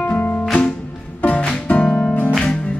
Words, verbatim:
(no speech)